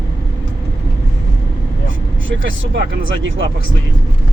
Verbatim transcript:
О, що якась собака на задніх лапах стоїть.